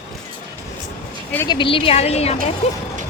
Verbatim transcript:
ये देखिए बिल्ली भी आ गई है यहाँ पे।